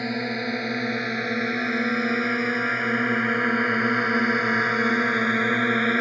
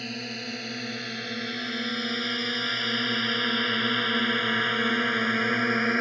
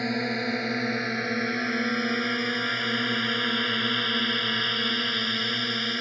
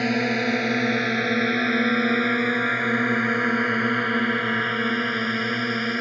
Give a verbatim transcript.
(no speech)